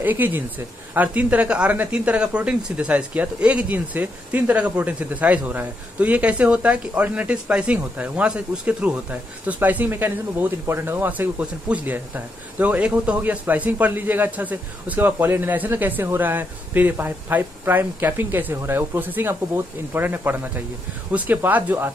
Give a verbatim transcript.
एक ही जीन से, और तीन तरह का आरएनए तीन तरह का प्रोटीन सिंथेसाइज किया तो एक जीन से तीन तरह का प्रोटीन सिंथेसाइज हो रहा है। तो ये कैसे होता है कि ऑल्टरनेटिव स्प्लाइसिंग होता है, वहां से उसके थ्रू होता है। तो स्प्लाइसिंग मैकेनिज्म बहुत इंपॉर्टेंट है, वहां से क्वेश्चन पूछ लिया जाता है। तो एक तो हो गया स्प्लाइसिंग, पढ़ लीजिएगा अच्छा से। उसके बाद पॉलीएडेनाइजेशन कैसे हो रहा है, फिर फाइव प्राइम कैपिंग कैसे हो रहा है, वो प्रोसेसिंग आपको बहुत इंपॉर्टेंट है, पढ़ना चाहिए। उसके बाद जो